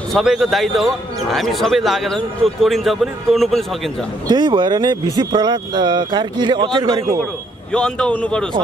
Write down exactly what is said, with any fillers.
सबैको दायित्व हो, हामी सबै लागेर त्यो तोडिन्छ पनि तोड्नु पनि सकिन्छ। त्यही भएर नै भिसी प्रहलाद कार्कीले अखेर गरेको हो, यो अन्त हुनु पर्यो।